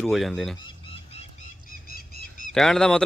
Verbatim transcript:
हो जाते हैं। कहने का मतलब